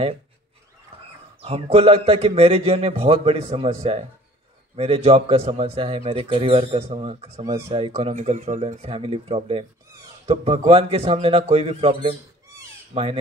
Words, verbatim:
हमको लगता है कि मेरे जीवन में बहुत बड़ी समस्या है, मेरे जॉब का समस्या है, मेरे करियर का समस्या है, इकोनॉमिकल प्रॉब्लम, फैमिली प्रॉब्लम। तो भगवान के सामने ना कोई भी प्रॉब्लम मायने